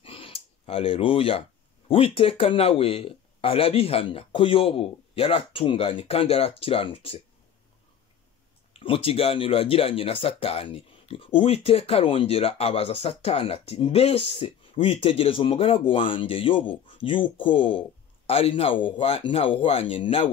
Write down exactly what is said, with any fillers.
Haleluya. Uwiteka nawe arabihamya ko Yobu yaratunganye kandi yarakiranutse. Mu kiganiro yagiranye na Satani, Uwiteka arongera abaza Satani ati, mbese witegereza umugaragu wanjye Yobu yuko ari ntawo ntawo hwanye nawe